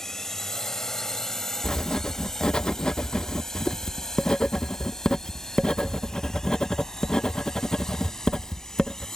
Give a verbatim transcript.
(no speech)